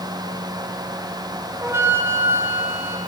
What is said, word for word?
(no speech)